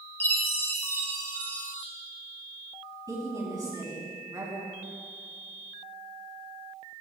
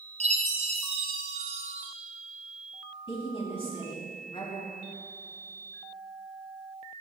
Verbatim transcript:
Speaking in this city, Reverend